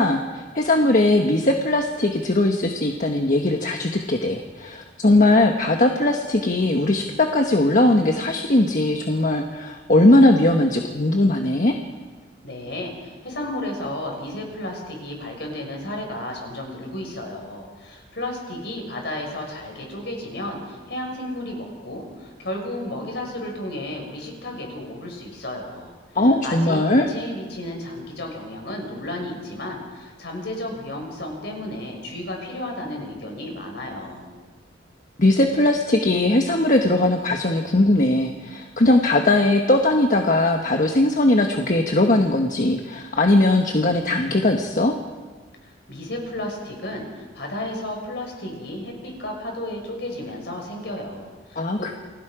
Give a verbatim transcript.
해산물에 미세 플라스틱이 들어있을 수 있다는 얘기를 자주 듣게 돼. 정말 바다 플라스틱이 우리 식탁까지 올라오는 게 사실인지 정말 얼마나 위험한지 궁금하네. 네, 해산물에서 미세 플라스틱이 발견되는 사례가 점점 늘고 있어요. 플라스틱이 바다에서 잘게 쪼개지면 해양 생물이 먹고 결국 먹이사슬을 통해 우리 식탁에도 오를 수 있어요. 어, 정말? 아직 인체에 미치는 장기적 영향은 논란이 있지만 잠재적 위험성 때문에 주의가 필요하다는 의견이 많아요. 미세 플라스틱이 해산물에 들어가는 과정이 궁금해. 그냥 바다에 떠다니다가 바로 생선이나 조개에 들어가는 건지 아니면 중간에 단계가 있어? 미세 플라스틱은 바다에서 플라스틱이 햇빛과 파도에 쪼개지면서 생겨요. 아, 그,